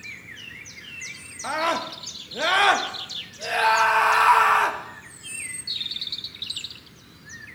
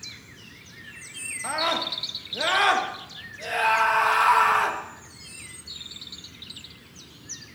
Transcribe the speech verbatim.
(no speech)